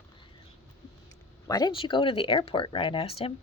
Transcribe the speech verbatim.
Why didn't you go to the airport? Ryan asked him.